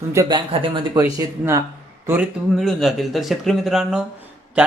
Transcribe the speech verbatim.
तुमच्या बँक खात्यामध्ये पैसे ना त्वरित मिळून जातील. तर शेतकरी मित्रांनो,